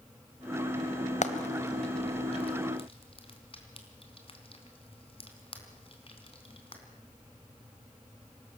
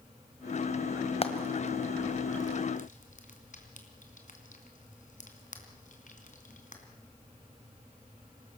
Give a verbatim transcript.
(no speech)